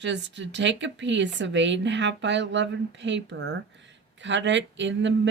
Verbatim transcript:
just to take a piece of eight and a half by eleven paper, cut it in the middle.